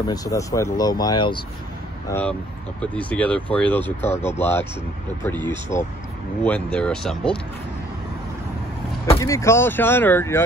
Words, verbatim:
So that's why the low miles. Um, I'll put these together for you. Those are cargo blocks and they're pretty useful when they're assembled. But give me a call, Sean, or you know,